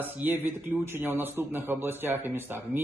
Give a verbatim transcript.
Є відключення у наступних областях і містах.